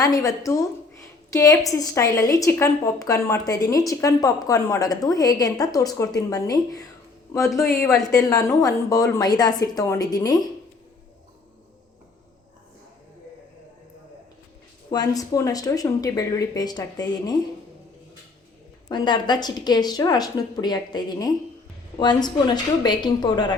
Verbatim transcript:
ನಾನಿವತ್ತು K F C ಸ್ಟೈಲಲ್ಲಿ chicken popcorn ಮಾಡ್ತಾಯಿದ್ದೀನಿ. ಚಿಕನ್ ಪಾಪ್ಕಾರ್ನ್ ಮಾಡೋದು ಹೇಗೆ ಅಂತ ತೋರಿಸ್ಕೊಡ್ತೀನಿ ಬನ್ನಿ. ಮೊದಲು ಈ ಒಲ್ತೆಯಲ್ಲಿ ನಾನು ಒಂದು ಬೌಲ್ ಮೈದಾ ಹಸಿಟ್ಟು ತೊಗೊಂಡಿದ್ದೀನಿ, ಒಂದು ಸ್ಪೂನಷ್ಟು ಶುಂಠಿ ಬೆಳ್ಳುಳ್ಳಿ ಪೇಸ್ಟ್ ಹಾಕ್ತಾಯಿದ್ದೀನಿ, ಒಂದು ಅರ್ಧ ಚಿಟಿಕೆಯಷ್ಟು ಅರಿಶಿನದ ಪುಡಿ ಹಾಕ್ತಾಯಿದ್ದೀನಿ, ಒಂದು ಸ್ಪೂನಷ್ಟು ಬೇಕಿಂಗ್ ಪೌಡರ್